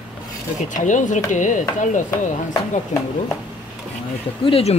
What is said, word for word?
이렇게 자연스럽게 잘라서 한 삼각형으로 이렇게 끓여주면